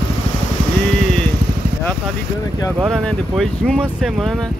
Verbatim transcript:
E ela tá ligando aqui agora, né? Depois de uma semana